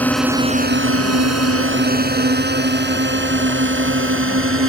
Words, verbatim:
(no speech)